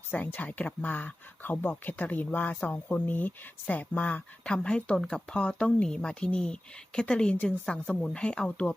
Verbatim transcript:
แสงฉายกลับมาเขาบอกแคทเธอรีนว่าสองคนนี้แสบมากทำให้ตนกับพ่อต้องหนีมาที่นี่แคทเธอรีนจึงสั่งสมุนให้เอาตัว